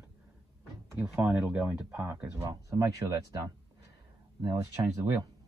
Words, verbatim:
you'll find it'll go into park as well. So make sure that's done. Now let's change the wheel.